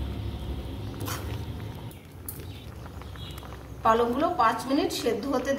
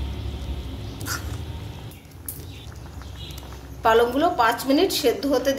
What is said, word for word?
পালংগুলো পাঁচ মিনিট সেদ্ধ হতে